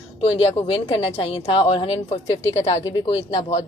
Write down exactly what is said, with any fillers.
तो इंडिया को विन करना चाहिए था और वन फिफ्टी का टारगेट भी कोई इतना बहुत